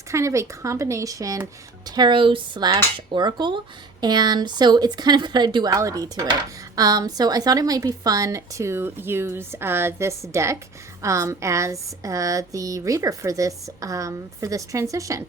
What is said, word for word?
kind of a combination tarot slash oracle, and so it's kind of got a duality to it. Um, so I thought it might be fun to use uh, this deck um, as uh, the reader for this um, for this transition.